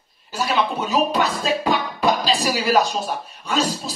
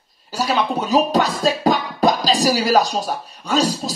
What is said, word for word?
Et ça que m'a compris, yo passe pas pas ces révélations ça. Responsable